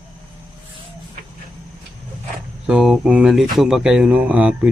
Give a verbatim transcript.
So kung nandito ba kayo, no, uh,